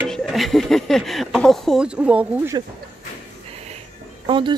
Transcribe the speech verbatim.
en rose ou en rouge. En dessous.